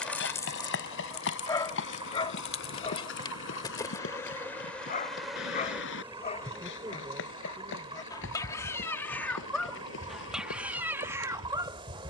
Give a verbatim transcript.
(no speech)